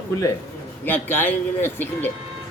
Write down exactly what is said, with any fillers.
Kulle? Ya, kaya gila si kulle.